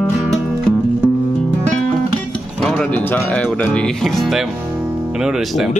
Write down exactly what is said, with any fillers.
Emang udah di, eh udah di stem. Ini udah di stem.